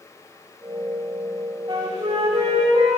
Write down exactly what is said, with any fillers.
(no speech)